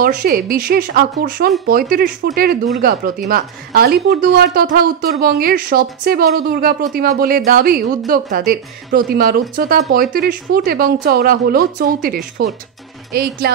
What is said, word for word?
বর্ষে বিশেষ আকর্ষণ পঁয়ত্রিশ ফুটের দুর্গা প্রতিমা। আলিপুরদুয়ার তথা উত্তরবঙ্গের সবচেয়ে বড় দুর্গা প্রতিমা বলে দাবি উদ্যোক্তাদের। প্রতিমার উচ্চতা পঁয়ত্রিশ ফুট এবং চওড়া হল চৌত্রিশ ফুট। এই